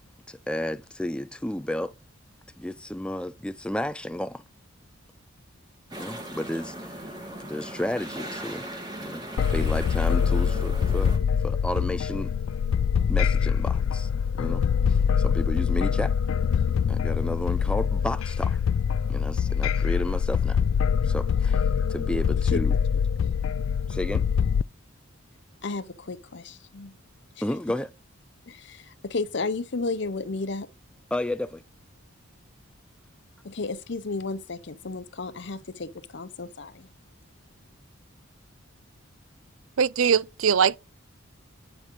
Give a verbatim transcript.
to add to your tool belt to get some uh, get some action going. You know? But it's there's strategy to it. You know? Pay lifetime tools for, for, for automation messaging bots. You know, some people use ManyChat. I got another one called BotStar. You know, and I created myself now. So to be able to say again. I have a quick question. Mm-hmm. Go ahead. Okay, so are you familiar with Meetup? Oh, uh, yeah, definitely. Okay, excuse me one second. Someone's calling. I have to take this call. I'm so sorry. Wait, do you do you like